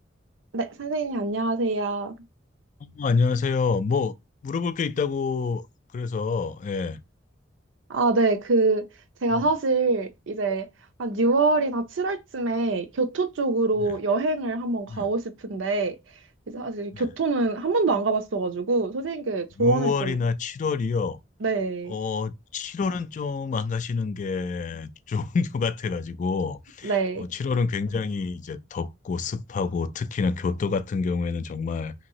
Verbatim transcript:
네, 선생님 안녕하세요. 어, 안녕하세요. 뭐 물어볼 게 있다고 그래서 예. 아, 네, 그, 제가 음, 사실 이제 한 유월이나 칠월쯤에 교토 네, 쪽으로 여행을 한번 네, 가고 싶은데, 이제 사실 네. 교토는 한 번도 안 가봤어가지고, 선생님께 조언을 좀, 유월이나 칠월이요. 네, 어, 칠월은 좀 안 가시는 게 좋은 것 같아가지고 어, 네, 칠월은 굉장히 이제 덥고 습하고 특히나 교토 같은 경우에는 정말